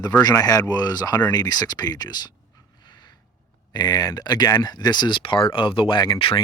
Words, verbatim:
The version I had was one hundred eighty-six pages. And again, this is part of the wagon train.